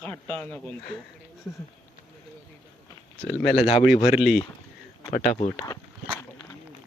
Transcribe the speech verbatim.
काटा ना कोणतो. चल मला झाबळी भरली फटाफट.